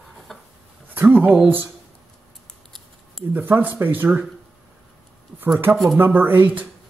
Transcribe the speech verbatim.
through holes in the front spacer for a couple of number eight